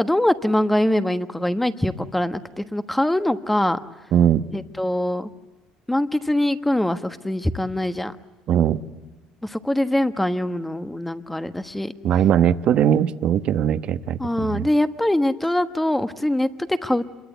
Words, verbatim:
どうやって漫画読めばいいのかがいまいちよくわからなくて、その買うのか、うん。えっと、満喫に行くのはさ、普通に時間ないじゃん。うん。まあそこで全巻読むのもなんかあれだし。まあ今ネットで見る人多いけどね、携帯とかああ、ね。で、やっぱりネットだと、普通にネットで買う